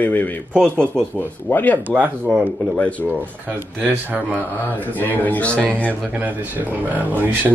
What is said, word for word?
Wait, wait, wait. Pause, pause, pause, pause. Why do you have glasses on when the lights are off? Cause this hurt my eyes. Gang, when you sitting here looking at this shit, man, you shouldn't.